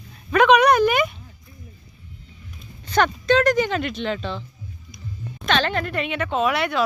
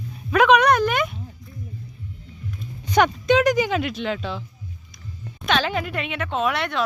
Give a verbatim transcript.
ഇവിടെ കൊള്ളാല്ലേ? സത്യമായിട്ട് ഞാൻ കണ്ടിട്ടില്ല കേട്ടോ. സ്ഥലം കണ്ടിട്ട് എനിക്ക് എൻ്റെ കോളേജ്